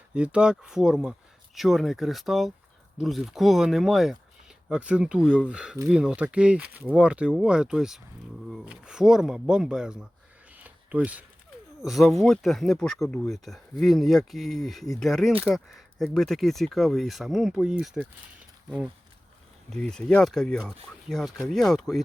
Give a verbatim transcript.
І так, форма чорний кристал. Друзі, в кого немає, акцентую, він отакий, вартий уваги, тобто форма бомбезна. Тобто заводьте, не пошкодуєте. Він як і, і для ринка, якби такий цікавий, і самому поїсти. О, дивіться, ягодка в ягодку, ягодка в ягодку. І